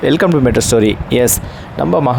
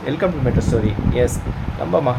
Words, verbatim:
Welcome to metro story. S, நம்ம மகா